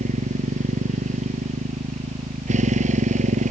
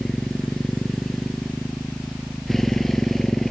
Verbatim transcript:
(no speech)